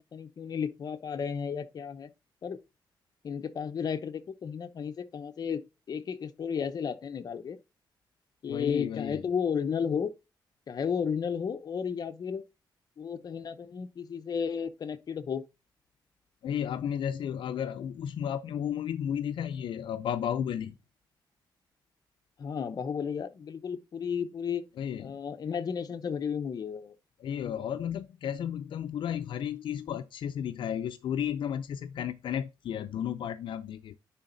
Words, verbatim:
पता नहीं क्यों नहीं लिखवा पा रहे हैं या क्या है। पर इनके पास भी राइटर देखो कहीं ना कहीं से कहाँ से एक एक स्टोरी ऐसे लाते हैं निकाल के वही कि वही। चाहे तो वो ओरिजिनल हो, चाहे वो ओरिजिनल हो और या फिर वो कहीं ना कहीं किसी से कनेक्टेड हो। वही आपने जैसे अगर उस आपने वो मूवी मूवी देखा है ये अ, बा, बाहुबली। हाँ बाहुबली यार बिल्कुल पूरी पूरी वही इमेजिनेशन से भरी हुई मूवी है वो। ये और मतलब कैसे वो एकदम पूरा एक हर एक चीज को अच्छे से दिखाया है, स्टोरी एकदम अच्छे से कनेक्ट कनेक्ट किया है दोनों पार्ट में आप देखे।